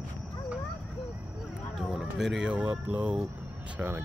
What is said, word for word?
Doing a video upload, trying to